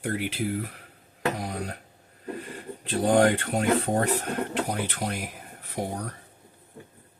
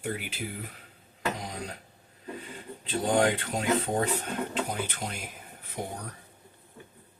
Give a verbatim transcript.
thirty-two on July twenty-fourth, twenty twenty-four.